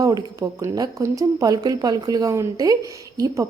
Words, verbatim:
ఉడికిపోకుండా కొంచెం పలుకులు పలుకులుగా ఉంటే ఈ పప్పు